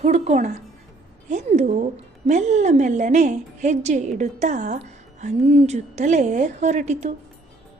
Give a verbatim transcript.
ಹುಡುಕೋಣ ಎಂದು ಮೆಲ್ಲ ಮೆಲ್ಲನೆ ಹೆಜ್ಜೆ ಇಡುತ್ತಾ ಅಂಜುತ್ತಲೇ ಹೊರಟಿತು.